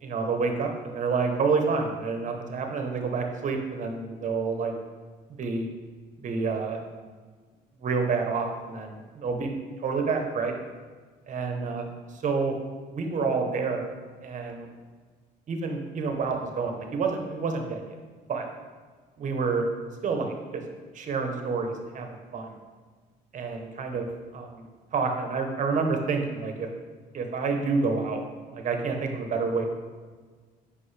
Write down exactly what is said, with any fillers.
you know, they'll wake up and they're, like, totally fine, and nothing's happening, and they go back to sleep, and then they'll, like, be be, uh, real bad off, and then they'll be totally back, right? And, uh, so we were all there, and even even while it was going, like, he wasn't he wasn't dead yet, but we were still, like, just sharing stories and having fun and kind of, um, talking. I I remember thinking, like, if if I do go out, like, I can't think of a better way